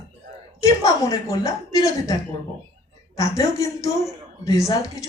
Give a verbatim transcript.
কিংবা মনে করলাম বিরোধিতা করব, তাতেও কিন্তু রেজাল্ট কিছু